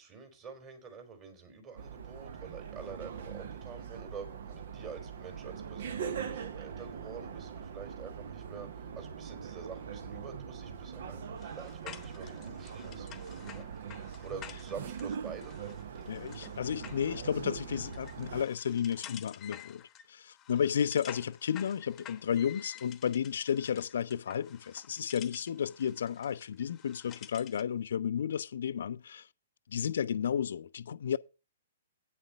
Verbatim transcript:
Streaming zusammenhängt dann einfach wegen diesem Überangebot, weil alle halt einfach ein Output haben wollen oder mit dir als Mensch, als Person, weil du älter geworden bist und vielleicht einfach nicht mehr, also ein bisschen dieser Sache ein bisschen überdrüssig bist und einfach vielleicht nicht mehr so gut streamst. Oder Zusammenspiel aus beide? Also ich, nee, ich glaube tatsächlich, es ist in allererster Linie das Überangebot. Aber ich sehe es ja, also ich habe Kinder, ich habe drei Jungs und bei denen stelle ich ja das gleiche Verhalten fest. Es ist ja nicht so, dass die jetzt sagen, ah, ich finde diesen Künstler total geil und ich höre mir nur das von dem an. Die sind ja genauso. Die gucken ja